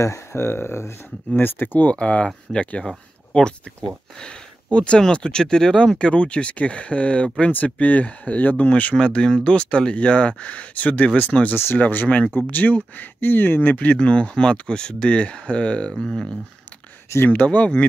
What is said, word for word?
не стекло, а як його, оргстекло. Оце у нас тут чотири рамки рутівських. В принципі, я думаю, що меду їм досталь. Я сюди весною заселяв жменьку бджіл і неплідну матку сюди їм давав.